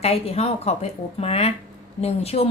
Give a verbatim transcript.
ไก่ที่เฮาเข้าไปอบมาหนึ่งชั่วโมง